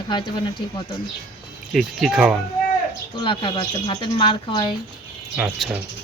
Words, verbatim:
খাওয়াতে পারে না ঠিক মতন। কি কি খাওয়ান? তোলা খায় বাচ্চা, ভাতের মার খাওয়াই। আচ্ছা।